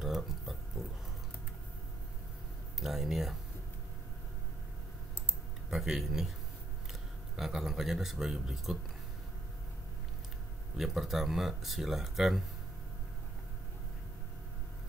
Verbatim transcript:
empat puluh. Nah ini ya, pakai ini. Langkah-langkahnya ada sebagai berikut. Yang pertama, silahkan